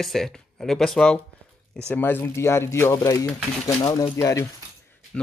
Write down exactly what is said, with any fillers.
certo. Valeu, pessoal. Esse é mais um diário de obra aí aqui do canal, né? O diário